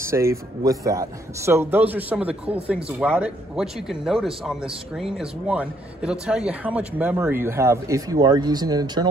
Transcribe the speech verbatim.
save with that. So those are some of the cool things about it. What you can notice on this screen is, one, it'll tell you how much memory you have if you are using an internal